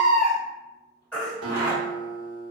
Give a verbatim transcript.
(no speech)